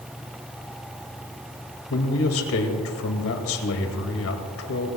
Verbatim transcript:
When we escaped from that slavery at twelve